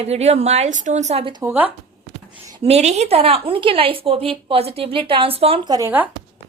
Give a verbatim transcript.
Video milestone साबित होगा, मेरी ही तरह उनकी लाइफ को भी पॉजिटिवली ट्रांसफॉर्म करेगा।